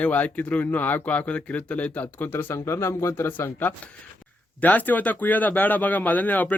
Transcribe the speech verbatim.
ನೀವು ಹಾಕಿದ್ರು ಇನ್ನು ಹಾಕು ಹಾಕೋದ ಕಿರುತ್ತಲ್ಲ ಐತೆ ಹತ್ಕೊಂತರ ಸಂಕಟ ನಮ್ಗೊಂತರ ಸಂಕಟ ಜಾಸ್ತಿ ಹೊತ್ತ ಕುಯ್ಯೋದ ಬೇಡ ಭಾಗ ಮೊದಲನೇ ಅಪ್ಡೇಟ್